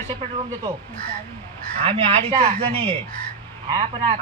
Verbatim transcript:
Separate room देतो आम्ही अडीच जण आहे. हा पण